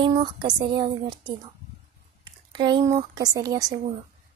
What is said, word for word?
Creímos que sería divertido. Creímos que sería seguro.